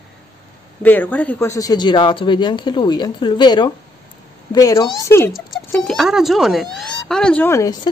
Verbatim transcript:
Vero, guarda che questo si è girato, vedi, anche lui, anche lui, vero? Vero? Sì, senti, ha ragione, ha ragione.